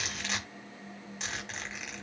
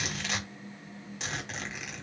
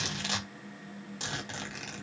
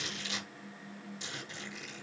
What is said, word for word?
(no speech)